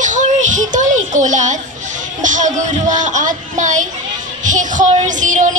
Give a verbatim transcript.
দেহৰ শীতলী কোলাত ভাগৰুৱা আত্মাই শেষৰ জিৰণি